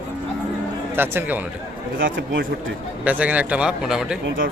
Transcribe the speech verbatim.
চাচ্ছেন কেমন ওটা? চাচ্ছে পঁয়ষট্টি। বেচা কিনা একটা মাপ মোটামুটি পঞ্চাশ